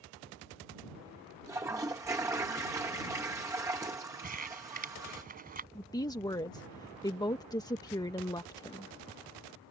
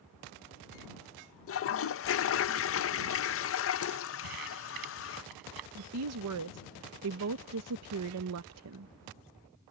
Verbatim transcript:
With these words, they both disappeared and left him.